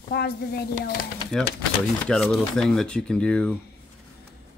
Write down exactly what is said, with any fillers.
pause the video. And... Yep, so he's got a little thing that you can do